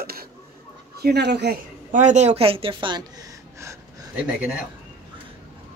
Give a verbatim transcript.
You're not okay. Why are they okay? They're fine. They're making out.